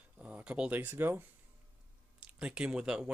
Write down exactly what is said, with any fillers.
uh, a couple of days ago. It came with a